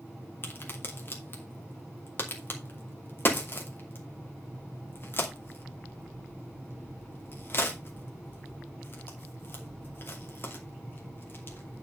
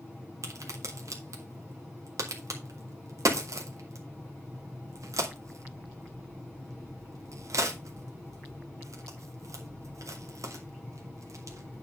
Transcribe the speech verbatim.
(no speech)